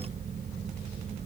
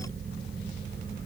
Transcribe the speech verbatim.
(no speech)